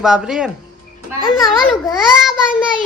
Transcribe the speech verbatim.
બાબરી નાળા લુગડા બનાવી